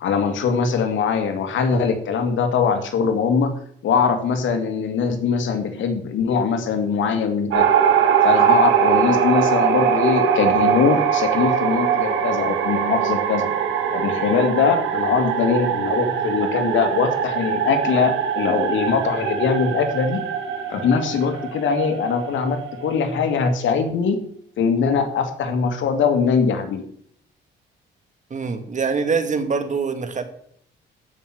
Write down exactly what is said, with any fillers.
على منشور مثلا معين واحلل الكلام ده طبعا شغل مهم، واعرف مثلا ان الناس دي مثلا بتحب نوع مثلا معين من الاكل، فانا هعرف والناس دي مثلا برضه ايه كجمهور ساكنين في منطقه كذا او في محافظه كذا، ومن خلال ده انا اقدر ايه ان اروح في المكان ده وافتح الاكله او المطعم اللي بيعمل الاكله دي. ففي نفس الوقت كده ايه انا اكون عملت كل حاجه هتساعدني في ان انا افتح المشروع ده وننجح بيه. امم يعني لازم برضو نخ...